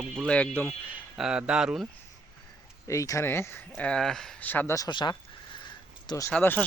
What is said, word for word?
সবগুলো একদম দারুণ। এইখানে সাদা শশা, তো সাদা শশা